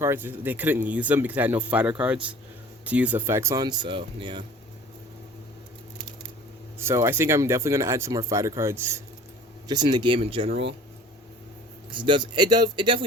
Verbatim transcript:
cards, they couldn't use them because I had no fighter cards to use effects on, so yeah. So I think I'm definitely gonna add some more fighter cards, just in the game in general. It does, it does, it definitely.